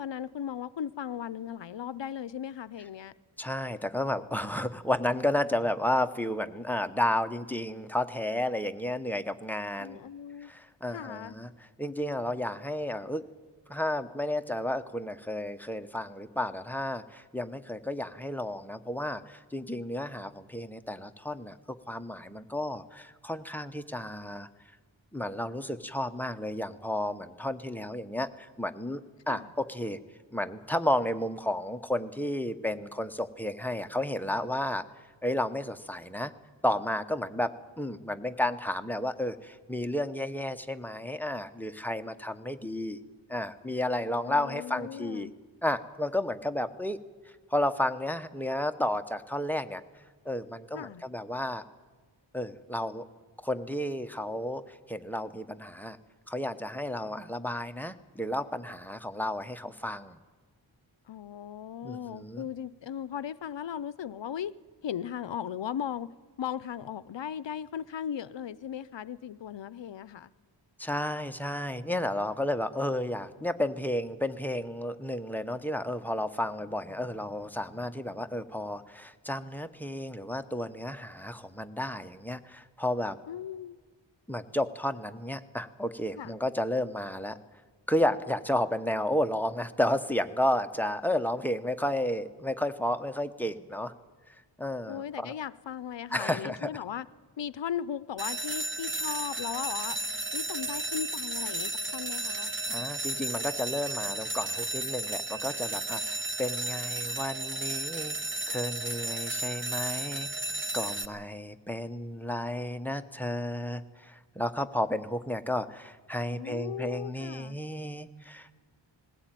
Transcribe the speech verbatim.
ตอนนั้นคุณมองว่าคุณฟังวันหนึ่งอะหลายรอบได้เลยใช่ไหมคะเพลงเนี้ย? ใช่ แต่ก็แบบ วันนั้นก็น่าจะแบบว่าฟีลเหมือน อ่า ดาวน์จริง ๆ ท้อแท้ อะไรอย่างเงี้ย เหนื่อยกับงาอ๋อ น อะค่ฮะ ะ จริง ๆ อะเราอยากให้ อ่า อึก ถ้าไม่แน่ใจว่า เออ คุณน่ะเคย เคยฟังหรือเปล่า? แต่ถ้ายังไม่เคยก็อยากให้ลองนะ เพราะว่าจริง ๆ เนื้อหาของเพลงในแต่ละท่อนน่ะ คือความหมายมันก็ค่อนข้างที่จะ เหมือนเรารู้สึกชอบมากเลย อย่างพอเหมือนท่อนที่แล้ว อย่างเงี้ย เหมือน อะ โอเค เหมือนถ้ามองในมุมของคนที่เป็นคนส่งเพลงให้อะ เขาเห็นแล้วว่า เฮ้ย เราไม่สดใสนะ ต่อมาก็เหมือนแบบ อืม เหมือนเป็นการถามแหละว่า เออ มีเรื่องแย่ ๆ ใช่ไหม? อา หรือใครมาทำไม่ดี? อา มีอะไรลองอืเล่าให้ฟังที ม อา มันก็เหมือนกับแบบ เฮ้ย พอเราฟังเนื้อ เนื้อต่อจากท่อนแรกเนี่ย เออ มันก็คเ่หมือนะ กับแบบว่า เออ เรา คนที่เขาเห็นเรามีปัญหาอะ เขาอยากจะให้เราอะระบายนะ หรือเล่าปัญหาของเราอะให้เขาฟัง อ๋อ อือฮึ คือจริง เออ พอได้ฟังแล้วเรารู้สึกแบบว่า อุ๊ย เห็นทางออก หรือว่ามอง มองทางออกได้ ได้ค่อนข้างเยอะเลยใช่ไหมคะ? จริง ๆ ตัวเนื้อเพลงอะค่ะ ใช่ ๆ เนี่ยแหละเราก็เลยแบบ เออ อยาก เนี่ยเป็นเพลง เป็นเพลง ล หนึ่งเลยเนาะที่แบบ เออ พอเราฟังบ่อย ๆ เออ เราสามารถที่แบบว่า เออ พอจำเนื้อเพลง หรือว่าตัวเนื้อหาของมันได้ อย่างเงี้ย พอแบบ อืม เหมือนจบท่อนนั้น เงี้ย อะ โอเค ค่มันะ ก็จะเริ่มมาแล้ว คืออยาก อยากจะออกเป็นแนว โอ้ ร้องนะ แต่ว่าเสียงก็อาจจะ เออ ร้องเพลงไม่ค่อย ไม่ค่อยเพราะ ไม่ค่อยเก่งเนาะ เออ อุ๊ย แตเพ่ราะ ก็อยากฟังเลยอะค่ะ อย่างเงี้ย ช่วยแบบว่ามีท่อน Hook แบบว่าที่ ที่ชอบแล้วแบบว่า เฮ้ย จำได้ขึ้นใจ อะไรอย่างงี้ สักท่อนไหมคะ? อา จริง ๆ มันก็จะเริ่มมาตรงก่อน Hook นิดหนึ่งแหละ มันก็จะแบบ อะ เป็นไงวันนี้ เธอเหนื่อยใช่ไหม? ก็ไม่เป็นไรนะเธอ แล้วก็พอเป็น Hook เนี่ย ก็ให้อืเพลงเพลม งคน่ี้ ะ